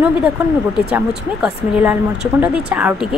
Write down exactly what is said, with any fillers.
भी देखो मैं गोटे चामच में कश्मीरी लाल मर्च गुंड देचे आउ टिके